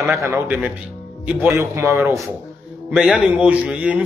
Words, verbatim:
na kana wo de me bi ibo ye kuma were ofo me ya ni ngo ju ye